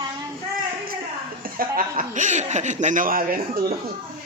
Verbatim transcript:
Nanawagan ng tulong.